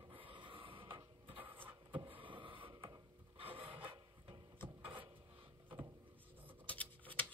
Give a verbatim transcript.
(no speech)